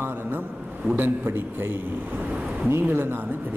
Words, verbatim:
காரணம் உடன்படிக்கை. நீங்களும் நானும் கிடையாது.